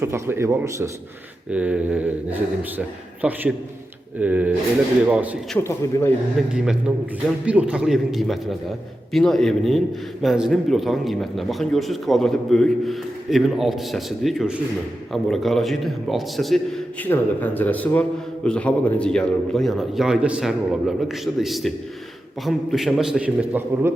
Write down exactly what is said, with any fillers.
otaqlı ev alırsınız, e, necə deyim sizə, tutaq ki, e, elə bir ev alırsınız, iki otaqlı bina evindən qiymətindən ucuz. Yəni bir otaqlı evin qiymətinə də, bina evinin, mənzilin bir otağın qiymətinə. Baxın, görürsünüz, kvadratı böyük, evin alt hissəsidir, görürsünüzmü? Həm ora qarajıydı, həm alt hissəsi, iki dənə də pəncərəsi var. Özü hava da necə gəlir buradan, yəni yayda sərin ola bilər, qışda da isti. Baxın, döşəməsi də ki, metlaq vurulub.